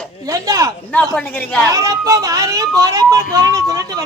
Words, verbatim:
ஏண்டா என்ன பண்ணுகிறீங்க? வரப்ப வாரி போறப்ப போறேன்னு சொல்லிட்டு